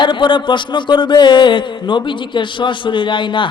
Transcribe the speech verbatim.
এরপরে প্রশ্ন করবে নবীজিকে সশরীরে আয়না